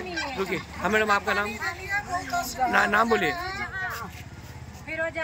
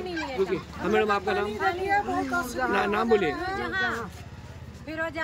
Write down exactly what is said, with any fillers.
रुकिए। हाँ मैडम, आपका नाम ना, नाम बोलिए।